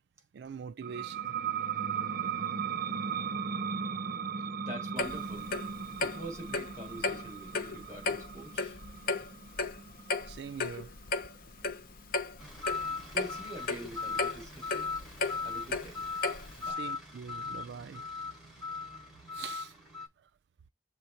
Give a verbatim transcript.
You know, motivation. That's wonderful. It was a great conversation with you regarding sports. Same here. We'll see you again with another discussion. Have a good day. Bye. Same here. Bye bye.